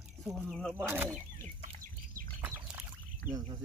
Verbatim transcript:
Sono baik. Yang